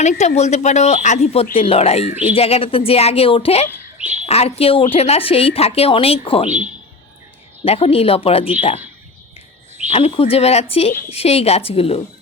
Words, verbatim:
অনেকটা বলতে পারো আধিপত্যের লড়াই। এই জায়গাটাতে যে আগে ওঠে আর কেউ ওঠে না, সেই থাকে অনেকক্ষণ। দেখো নীল অপরাজিতা, আমি খুঁজে বেড়াচ্ছি সেই গাছগুলো।